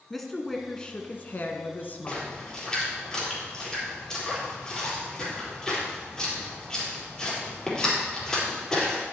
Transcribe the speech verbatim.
mister Wicker shook his head with a smile.